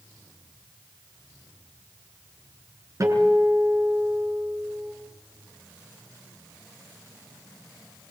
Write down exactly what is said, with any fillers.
(no speech)